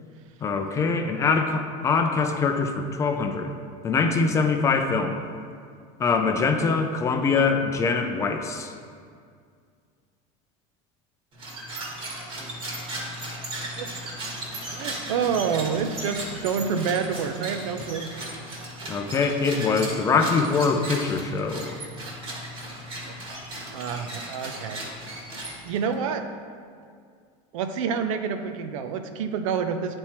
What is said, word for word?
Okay, an odd, odd cast of characters for twelve hundred. The nineteen seventy-five film. Uh, Magenta, Columbia, Janet Weiss. Oh, it's just going from bad to worse, right? Go for it. Okay, it was the Rocky Horror Picture Show. Uh, okay. You know what? Let's see how negative we can go. Let's keep it going with this